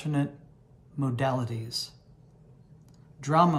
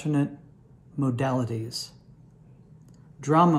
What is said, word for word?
alternate modalities. Drama